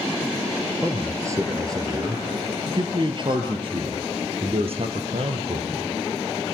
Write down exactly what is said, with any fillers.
Oh, said Elsa. Give me a charger too, and there's half a crown for you.